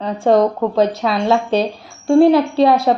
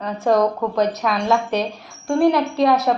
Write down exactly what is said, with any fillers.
चव खूपच छान लागते. तुम्ही नक्की अशा